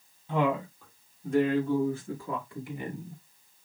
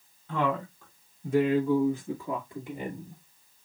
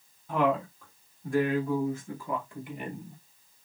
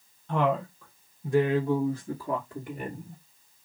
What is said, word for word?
Hark, there goes the clock again.